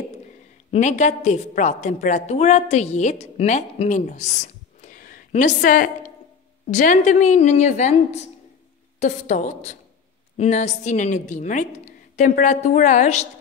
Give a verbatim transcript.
negativ, pra temperatura të jetë me minus. Nëse gjendemi në një vend të ftohtë, në stinën e dimrit, temperatura është